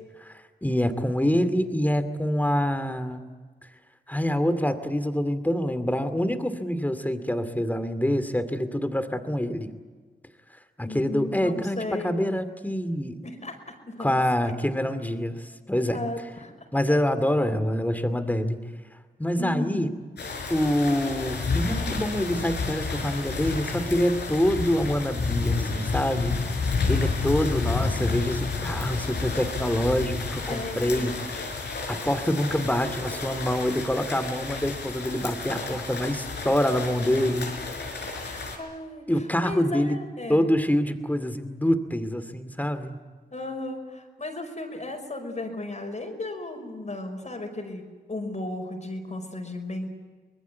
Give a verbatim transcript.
E é com ele e é com a... Ai, a outra atriz, eu tô tentando lembrar. O único filme que eu sei que ela fez além desse é aquele Tudo Pra Ficar Com Ele. Aquele do É Não Grande Pra sei. Caber Aqui, com Nossa. a Cameron Diaz. Pois é. Ah, Mas eu adoro ela, ela chama Debbie. Mas aí, uhum. o menino, como ele sai de férias com a família dele, só que ele é todo a wannabe, assim, sabe? Ele é todo, nossa, veja esse carro super tecnológico que eu comprei. A porta nunca bate na sua mão. Ele coloca a mão, manda a esposa dele bater, a porta vai estourar na mão dele. E o carro Mas dele é, todo é. cheio de coisas inúteis, assim, sabe? Aham. Mas o filme é sobre vergonha alheia ou não? Sabe aquele humor de constrangimento?